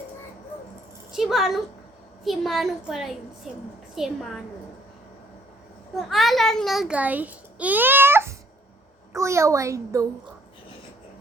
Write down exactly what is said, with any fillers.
Si Manong, si Manong pala yun. Si, si Manong. Yung alam niya guys is Kuya Waldo.